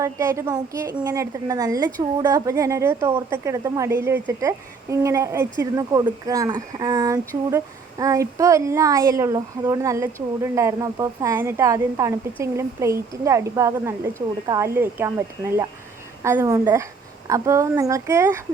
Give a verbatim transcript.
കറക്റ്റായിട്ട് നോക്കി ഇങ്ങനെ എടുത്തിട്ടുണ്ട്. നല്ല ചൂട്. അപ്പോൾ ഞാനൊരു തോർത്തൊക്കെ എടുത്ത് മടിയിൽ വെച്ചിട്ട് ഇങ്ങനെ വെച്ചിരുന്ന് കൊടുക്കുകയാണ്. ചൂട് ഇപ്പോൾ എല്ലാം ആയല്ലോ, അതുകൊണ്ട് നല്ല ചൂടുണ്ടായിരുന്നു. അപ്പോൾ ഫാനിട്ട് ആദ്യം തണുപ്പിച്ചെങ്കിലും പ്ലേറ്റിൻ്റെ അടിഭാഗം നല്ല ചൂട്, കാലിൽ വയ്ക്കാൻ പറ്റുന്നില്ല അതുകൊണ്ട്. അപ്പോൾ നിങ്ങൾക്ക്